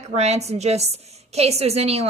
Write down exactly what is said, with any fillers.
rents, and just in case there's any